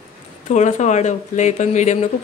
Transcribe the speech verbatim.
थोडासा वाढव, लय पण मीडियम नको.